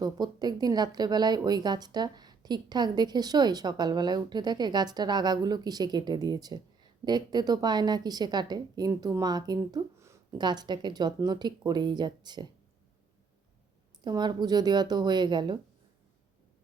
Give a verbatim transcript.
তো প্রত্যেক দিন রাত্রেবেলায় ওই গাছটা ঠিকঠাক দেখে শোয়, সকালবেলায় উঠে দেখে গাছটার আগাগুলো কিসে কেটে দিয়েছে। দেখতে তো পায় না কিসে কাটে, কিন্তু মা কিন্তু গাছটাকে যত্ন ঠিক করেই যাচ্ছে। তোমার পুজো দেওয়া তো হয়ে গেল।